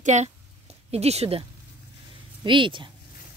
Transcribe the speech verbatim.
Витя, иди сюда. Витя.